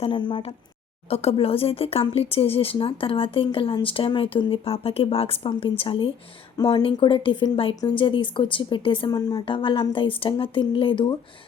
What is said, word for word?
చెప్తానన్నమాట. ఒక బ్లౌజ్ అయితే కంప్లీట్ చేసేసిన తర్వాత ఇంకా లంచ్ టైం అవుతుంది, పాపకి బాక్స్ పంపించాలి. మార్నింగ్ కూడా టిఫిన్ బయట నుంచే తీసుకొచ్చి పెట్టేసామన్నమాట. వాళ్ళు అంత ఇష్టంగా తినలేదు,